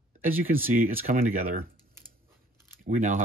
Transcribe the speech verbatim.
as you can see, it's coming together. We now have